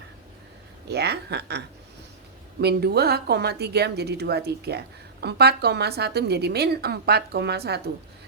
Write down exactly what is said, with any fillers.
Ya, ha-ha. Min dua koma tiga menjadi dua puluh tiga. empat koma satu menjadi min empat koma satu.